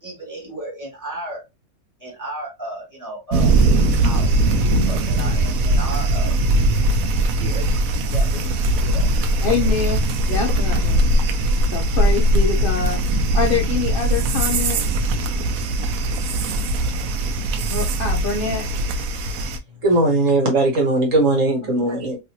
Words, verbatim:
even anywhere in our in our uh, you know uh, house or in our in our uh, here that we Amen. Definitely. So praise be to God. Are there any other comments? Ah, Burnett. Good morning, everybody. Good morning. Good morning. Good morning.